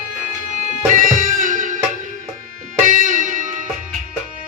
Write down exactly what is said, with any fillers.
(no speech)